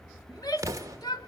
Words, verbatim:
Mister